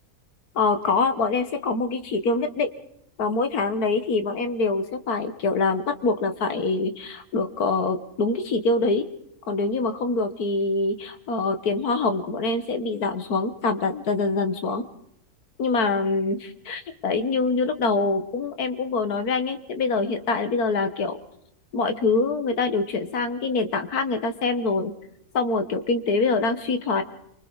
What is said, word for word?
Ờ, có ạ. Bọn em sẽ có một cái chỉ tiêu nhất định và mỗi tháng đấy thì bọn em đều sẽ phải kiểu làm, bắt buộc là phải được ờ, đúng cái chỉ tiêu đấy. Còn nếu như mà không được thì ờ, tiền hoa hồng của bọn em sẽ bị giảm xuống, giảm dần dần dần, dần xuống. Nhưng mà đấy, như như lúc đầu cũng em cũng vừa nói với anh ấy, thế bây giờ hiện tại là bây giờ là kiểu mọi thứ người ta đều chuyển sang cái nền tảng khác người ta xem rồi, xong rồi kiểu kinh tế bây giờ đang suy thoái,